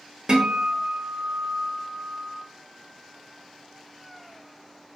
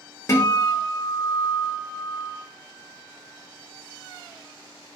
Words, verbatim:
(no speech)